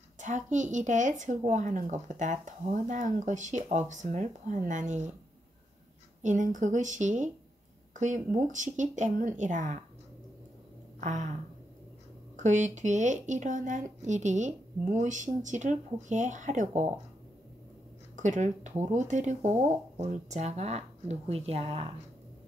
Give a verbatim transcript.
자기 일에 슬고하는 것보다 더 나은 것이 없음을 보았나니 이는 그것이 그의 몫이기 때문이라. 아, 그의 뒤에 일어난 일이 무엇인지를 보게 하려고 그를 도로 데리고 올 자가 누구랴.